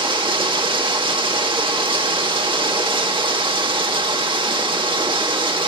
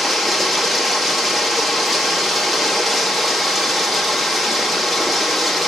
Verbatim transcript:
(no speech)